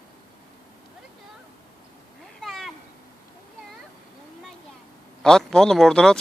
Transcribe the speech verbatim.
Atma oğlum, oradan at.